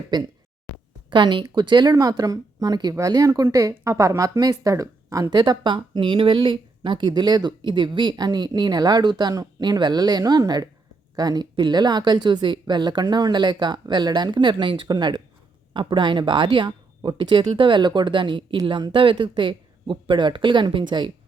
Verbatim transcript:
చెప్పింది. కానీ కుచేలుడు మాత్రం మనకి ఇవ్వాలి అనుకుంటే ఆ పరమాత్మే ఇస్తాడు, అంతే తప్ప నేను వెళ్ళి నాకు ఇది లేదు ఇది ఇవ్వి అని నేను ఎలా అడుగుతాను, నేను వెళ్ళలేను అన్నాడు. కానీ పిల్లల ఆకలి చూసి వెళ్ళకుండా ఉండలేక వెళ్ళడానికి నిర్ణయించుకున్నాడు. అప్పుడు ఆయన భార్య ఒట్టి చేతులతో వెళ్ళకూడదని ఇల్లంతా వెతికితే గుప్పెడు అటుకులు కనిపించాయి.